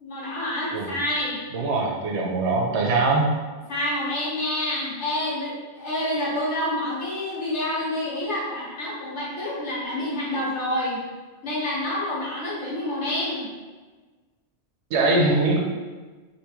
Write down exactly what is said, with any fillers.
Màu đỏ hả? Ừ, Sai. đúng rồi, tôi chọn màu đỏ. Tại sao? Sai, màu đen nha. Ê, b- ê bây giờ tôi với ông mở cái video lên đi, ý là quả áo của bạn Tuyết là đã bị hạ đồng rồi, nên là nó màu đỏ nó chuyển thành màu đen. Vậy thì